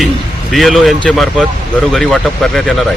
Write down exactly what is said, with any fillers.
B L O यांचे मार्फत घरोघरी वाटप करण्यात येणार आहे।